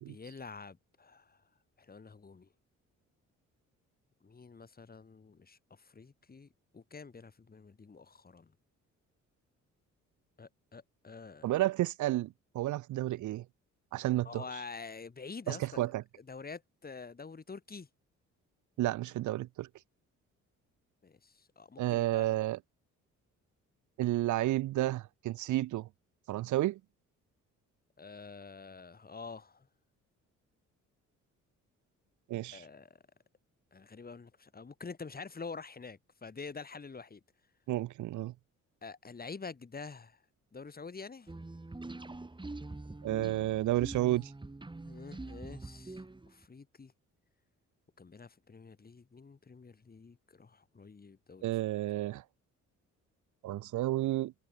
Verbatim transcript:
بيلعب. احنا قلنا هجومي. مين مثلا مش افريقي وكان بيلعب في البريمير ليج مؤخرا؟ أه أه أه. طب ايه رايك تسال هو بيلعب في الدوري ايه عشان ما هو تتوهش؟ بعيد اذكى اصلا. اخواتك. دوريات دوري تركي؟ لا مش في الدوري التركي. ماشي اه ممكن يبقى. آه اللعيب ده جنسيته فرنساوي. اه اه ماشي. آه، غريبة أوي انك مش... آه، ممكن انت مش عارف اللي هو راح هناك، فده ده الحل الوحيد. ممكن اه آه، لعيبك ده دوري سعودي يعني؟ آه، دوري سعودي. آه، ماشي افريقي وكان بيلعب في البريمير ليج. مين بريمير ليج راح قريب دوري سعودي؟ آه، فرنساوي